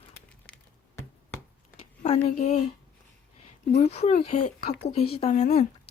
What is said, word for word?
만약에 물풀을 게, 갖고 계시다면은